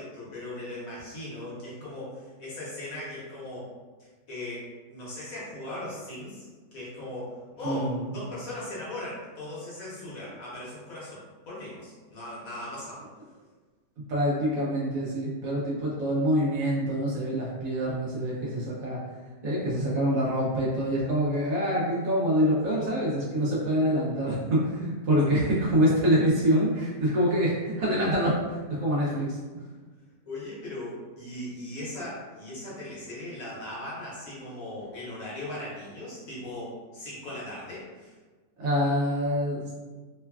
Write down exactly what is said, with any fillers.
pero me lo imagino que es como esa escena que es como, eh, no sé si has jugado a los Sims, que es como, oh, dos personas se enamoran, todo se censura, aparece un corazón, volvimos, nada, nada pasado. Prácticamente sí, pero tipo todo el movimiento, no se ve las piernas, no se ve que se saca, eh, que se sacaron la ropa y todo, y es como que, ah, qué incómodo, y lo peor, ¿sabes? Es que no se puede adelantar, porque como es televisión, es como que, adelántalo, es como Netflix. Oye, pero, ¿y, y esa, y esa teleserie la daban así como en horario para niños, tipo cinco de la tarde? Ah,